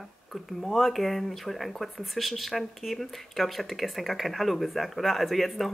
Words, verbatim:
Guten Morgen. Ich wollte einen kurzen Zwischenstand geben. Ich glaube, ich hatte gestern gar kein Hallo gesagt, oder? Also jetzt noch